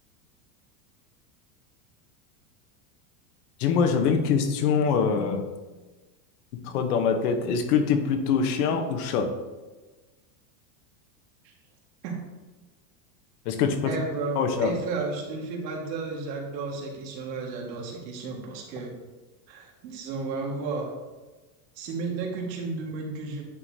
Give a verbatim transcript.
Dis-moi, j'avais une question euh, qui trotte dans ma tête. Est-ce que t'es plutôt chien ou chat? Est-ce que tu préfères Eh le chien ben, ou eh chat? frère, je te le fais pas dire, j'adore ces questions-là, j'adore ces questions parce que, disons, on va voir. C'est maintenant que tu me demandes que je